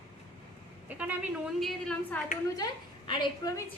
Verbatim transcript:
এখানে আমি নুন দিয়ে দিলাম স্বাদ অনুযায়ী, আর একটু আমি